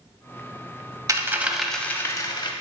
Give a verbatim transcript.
(no speech)